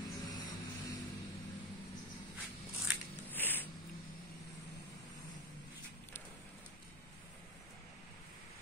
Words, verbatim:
(no speech)